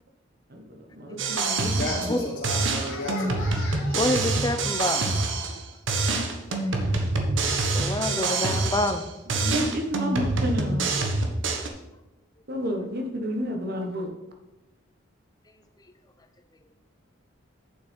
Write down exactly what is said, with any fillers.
What is it talking about? What is it down bottom? It's almost finished. So look, you have a lot of books.